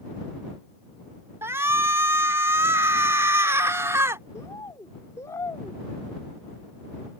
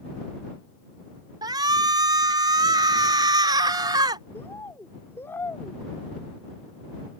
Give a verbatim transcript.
(no speech)